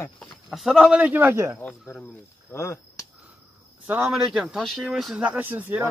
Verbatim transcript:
Assalomu alaykum aka. Hozir bir minut. Ha? Assalomu alaykum. Toshkentga siz naqashingiz kerak.